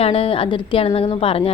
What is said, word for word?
ാണ് അതിർത്തിയാണെന്നൊന്നും പറഞ്ഞാൽ